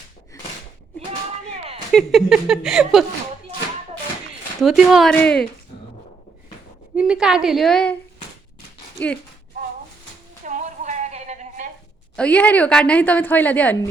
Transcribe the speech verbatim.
तो त्योहार है इन्हें काटे लियो है ये ये हरियो काट्न है तपाईँ थैला दियो भने